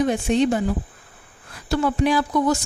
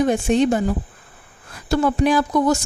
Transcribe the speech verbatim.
वैसे ही बनो। तुम अपने आप को वो